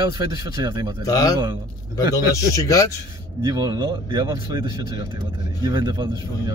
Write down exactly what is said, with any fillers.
Mają swoje doświadczenia w tej materii, tak? Nie wolno. Będą nas ścigać? Nie wolno, ja mam swoje doświadczenia w tej materii. Nie będę panu przypominał.